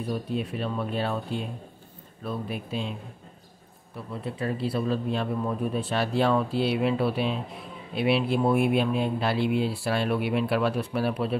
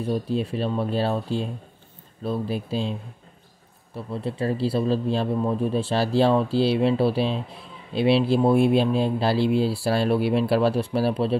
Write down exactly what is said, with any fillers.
होती है, फ़िल्म वगैरह होती है, लोग देखते हैं। तो प्रोजेक्टर की सहूलत भी यहाँ पे मौजूद है। शादियाँ होती है, इवेंट होते हैं, इवेंट की मूवी भी हमने डाली भी है। जिस तरह लोग इवेंट करवाते हैं उसमें प्रोजेक्ट